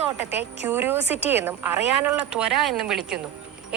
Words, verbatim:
നോട്ടത്തെ curiosity എന്നും അറിയാനുള്ള ത്വര എന്നും വിളിക്കുന്നു.